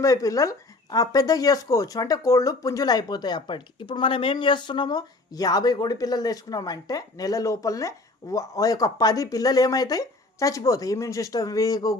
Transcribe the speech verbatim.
పిల్లలు పెద్దగా చేసుకోవచ్చు, అంటే కోళ్ళు పుంజులు అయిపోతాయి అప్పటికి. ఇప్పుడు మనం ఏం చేస్తున్నాము, యాభై కోడి పిల్లలు తెచ్చుకున్నామంటే నెల లోపలనే ఒక పది పిల్లలు ఏమవుతాయి, చచ్చిపోతాయి. Immune system week,